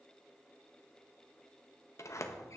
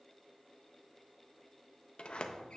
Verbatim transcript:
(no speech)